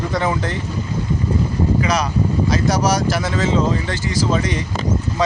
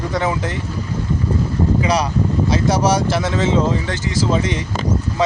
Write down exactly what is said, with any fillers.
జరుగుతూనే ఉంటాయి. ఇక్కడ హైదరాబాద్ చందనవెల్లిలో ఇండస్ట్రీస్ పడి